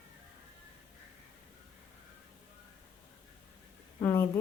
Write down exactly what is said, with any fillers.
ఇది